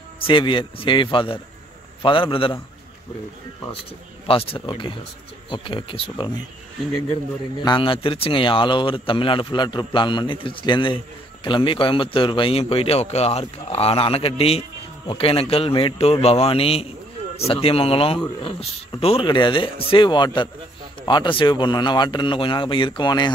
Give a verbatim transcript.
Savior, Savior father. Father, brother? Pastor. Pastor, okay. Okay, okay, super. நீங்க எங்க இருந்து வரீங்க? நாங்க திருச்சிங்க ஆல் ஓவர் தமிழ்நாடு ஃபுல்லா ட்ரிப் பிளான் பண்ணி திருச்சில இருந்து கிளம்பி கோயம்புத்தூர் வரையும் போயிட்டு ஒக்க அணைக்கட்டி ஒகேனக்கல் மேட்டூர் பவானி சத்தியமங்கலம் டூர் கிடையாது சேவ் வாட்டர் வாட்டர் சேவ் பண்ணணும் ஏன்னா வாட்டர் இன்னும் கொஞ்சம் நாள் இருக்குமானே